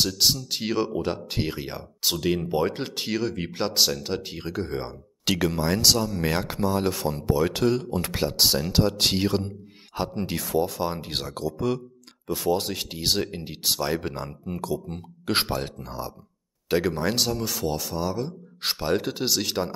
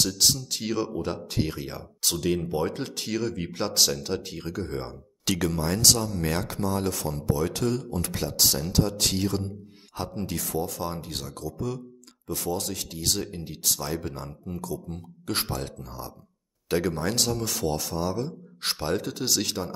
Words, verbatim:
sitzen Tiere oder Theria, zu denen Beuteltiere wie Plazentatiere gehören. Die gemeinsamen Merkmale von Beutel- und Plazentatieren hatten die Vorfahren dieser Gruppe, bevor sich diese in die zwei benannten Gruppen gespalten haben. Der gemeinsame Vorfahre spaltete sich dann